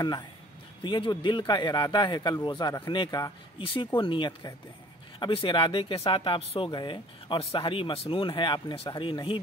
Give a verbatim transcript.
करना है। तो ये जो दिल का इरादा है कल रोज़ा रखने का, इसी को नियत कहते हैं। अब इस इरादे के साथ आप सो गए और सहरी मसनून है, आपने सहरी नहीं